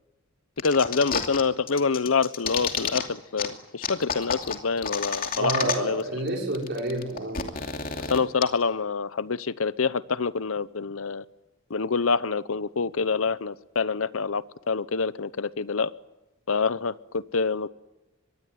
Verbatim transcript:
في كذا احزام، بس انا تقريبا اللي اعرف اللي هو في الاخر في... مش فاكر كان اسود باين ولا ولا احمر ولا إيه، اه بس الاسود تقريبا اه. بس انا بصراحه لا ما حبيتش الكاراتيه. حتى احنا كنا بن بنقول لا احنا كونغ فو وكده، لا احنا فعلا احنا العاب قتال وكده، لكن الكاراتيه ده لا. فكنت